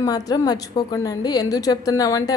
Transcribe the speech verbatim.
మాత్రం మర్చిపోకండి. ఎందుకు చెప్తున్నామంటే